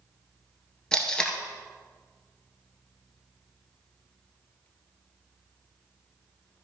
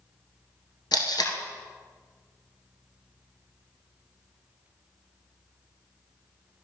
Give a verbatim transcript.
(no speech)